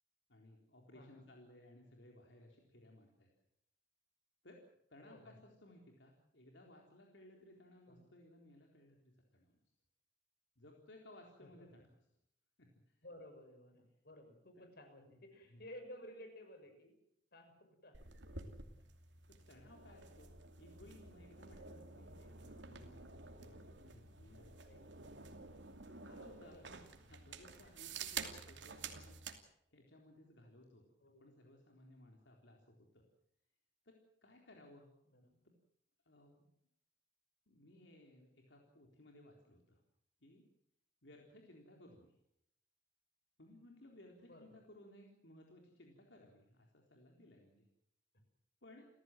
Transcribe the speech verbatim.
आणि ऑपरेशन हां. चाललंय आणि सगळे बाहेर अशी फेऱ्या मारतायत. तर तणाव हो, हो. कसा असतो माहिती आहे का? एकदा वाचला कळलं तरी तणाव हां. नसतो, एकदा मेला कळलं तरी तणाव नसतो. जगतोय का वाचतोयमध्ये तणाव असतो. बरोबर आहे, बरोबर, बरोबर. तर खूपच छान म्हणजे हं. हे एकदम रिलेटेबल आहे, की सारखं कुठं असतं. तर तणाव काय असतो? एक गोळी मला एकदा वाटलं की कसं होतं आपला जसा आयुष्य जेव्हा त्याच्या ह्याच्यामध्येच घालवतो. आपण हो. सर्वसामान्य माणसं आपलं असं होतं. तर काय करावं? बरोबर. तर अ, मी एका पोथीमध्ये वाचलं होतं, की व्यर्थ चिंता करू नये. मग मी म्हटलं व्यर्थ चिंता बरोबर. करू नये, महत्त्वाची चिंता करावी, असा सल्ला दिलाय म्हणजे. पण